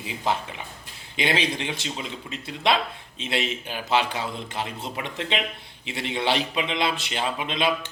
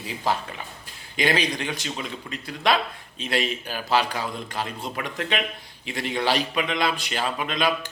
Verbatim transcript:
இதை பார்க்கலாம். எனவே இந்த நிகழ்ச்சி உங்களுக்கு பிடித்திருந்தால் இதை பார்க்காதவர்களுக்கு அறிமுகப்படுத்துங்கள். இதை நீங்கள் லைக் பண்ணலாம், ஷேர் பண்ணலாம்.